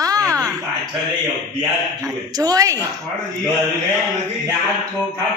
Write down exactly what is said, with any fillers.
જોઈ